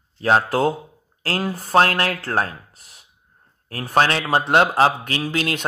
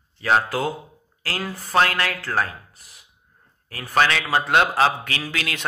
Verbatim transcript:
या तो infinite lines. Infinite मतलब आप गिन भी नहीं सकते